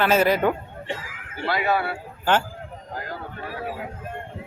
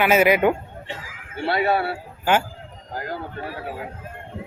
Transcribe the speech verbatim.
అనేది రేటు